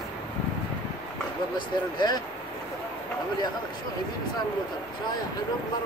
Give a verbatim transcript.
والله ستيرن هي عمل يا خلق شو يبين صار الموتر شايح حلو